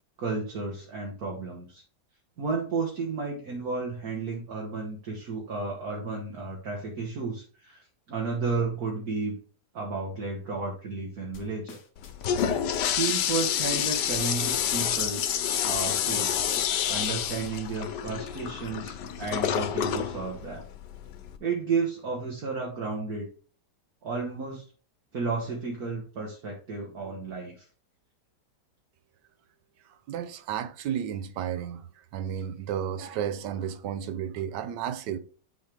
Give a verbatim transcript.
cultures, and problems. One posting might involve handling urban tissue, uh, urban uh, traffic issues. Another could be about like drought relief in villages. Seeing firsthand the challenges people uh, face, understanding their frustrations and helping to solve them. It gives officer a grounded, almost philosophical perspective on life. That's actually inspiring. I mean, the stress and responsibility are massive,